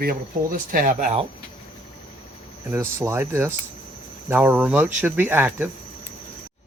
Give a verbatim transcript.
Be able to pull this tab out and just slide this. Now our remote should be active.